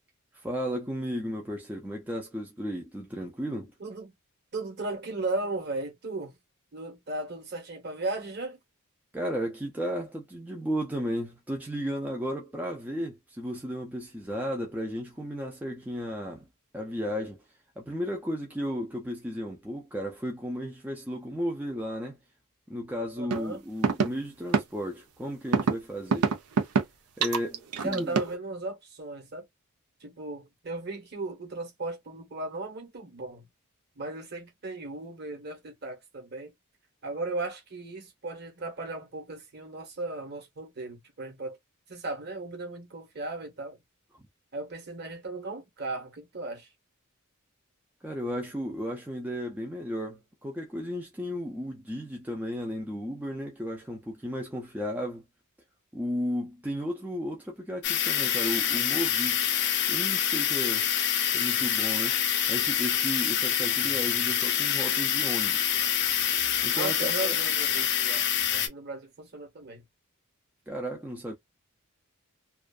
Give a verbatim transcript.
Fala comigo, meu parceiro, como é que tá as coisas por aí? Tudo tranquilo? Tudo, tudo tranquilão, velho. Tu, tu- tá tudo certinho pra viagem já? Cara, aqui tá, tá tudo de boa também. Tô te ligando agora pra ver se você deu uma pesquisada pra gente combinar certinho a, a viagem. A primeira coisa que eu, que eu pesquisei um pouco, cara, foi como a gente vai se locomover lá, né? No caso, Aham. o, o meio de transporte. Como que a gente vai fazer? É, Cara, eu tava vendo umas opções, sabe? Tipo, eu vi que o, o transporte público lá não é muito bom. Mas eu sei que tem Uber, deve ter táxi também. Agora eu acho que isso pode atrapalhar um pouco assim o nosso, o nosso roteiro. Tipo, a gente pode. Você sabe, né? Uber não é muito confiável e tal. Aí eu pensei na gente alugar um carro. O que que tu acha? Cara, eu acho, eu acho uma ideia bem melhor. Qualquer coisa a gente tem o, o Didi também, além do Uber, né? Que eu acho que é um pouquinho mais confiável. O, tem outro, outro aplicativo também, cara, o, o Movi. Eu não sei se é, se é muito bom, né? Mas tipo, esse, esse aplicativo ele ajuda só com rotas de ônibus. Então Ah, sim, eu já, acaba. já, já vi isso já. Aqui no Brasil funciona também. Caraca, eu não sabia.